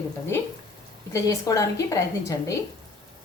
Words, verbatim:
జరుగుతుంది. ఇట్లా చేసుకోవడానికి ప్రయత్నించండి.